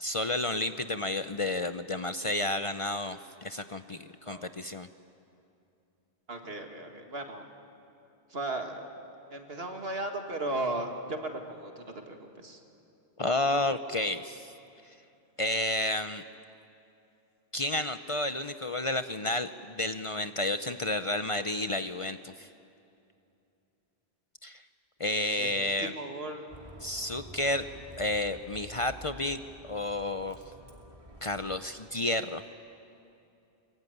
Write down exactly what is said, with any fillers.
Solo el Olympique de, Mayo- de, de Marsella ha ganado esa compi- competición. Ok, ok, ok. Bueno, fa- empezamos fallando, pero yo me repongo, tú no te preocupes. Ok. Em, ¿quién anotó el único gol de la final del noventa y ocho entre el Real Madrid y la Juventus? El Eh, último gol, Zucker, eh, Mijatovic o Carlos Hierro.